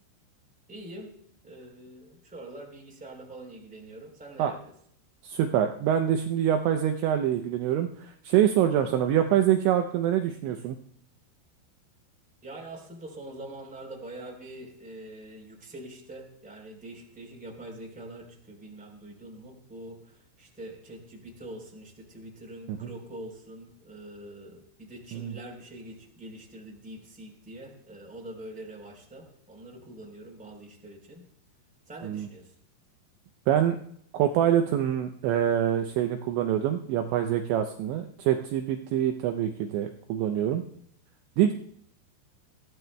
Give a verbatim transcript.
İyiyim. Ee, şu aralar bilgisayarla falan ilgileniyorum. Sen neler Ha, yapıyorsun? süper. Ben de şimdi yapay zeka ile ilgileniyorum. Şey soracağım sana, bu yapay zeka hakkında ne düşünüyorsun? Yani aslında son zamanlarda bayağı bir e, yükselişte. Yani değişik değişik yapay zekalar çıkıyor. Bilmem duydun mu? Bu işte ChatGPT olsun, işte Hı Twitter'ın hı. Grok olsun. e, bir de Hı. Çinliler bir şey geç- geliştirdi DeepSeek diye. E, o da böyle revaçta. Onları kullanıyorum bazı işler için. Sen ne Hı. düşünüyorsun? Ben Copilot'ın eee, şeyini kullanıyordum, yapay zekasını. ChatGPT tabii ki de kullanıyorum. Deep,